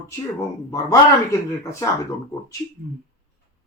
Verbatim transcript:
করছি এবং বারবার আমি কেন্দ্রের কাছে আবেদন করছি